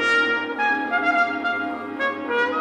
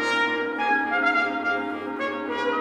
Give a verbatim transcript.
(no speech)